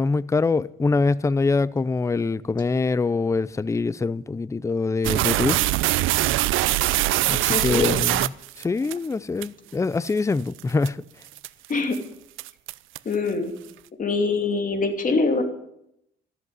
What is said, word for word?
No es muy caro, una vez estando ya como el comer o el salir y hacer un poquitito de, de tour. Así que, sí, así, así dicen. mm, ¿Y de Chile?